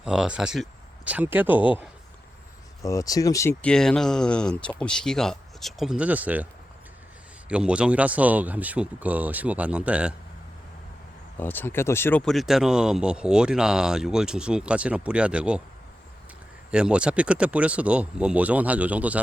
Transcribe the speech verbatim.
어, 사실 참깨도 어, 지금 심기에는 조금 시기가 조금 늦었어요. 이건 모종이라서 한번 심어, 그, 심어봤는데 어, 참깨도 씨로 뿌릴 때는 뭐 오월이나 유월 중순까지는 뿌려야 되고, 예, 뭐 어차피 그때 뿌렸어도 뭐 모종은 한 요 정도 자